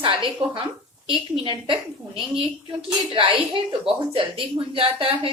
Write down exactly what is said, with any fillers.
मसाले को हम एक मिनट तक भूनेंगे, क्योंकि ये ड्राई है तो बहुत जल्दी भून जाता है।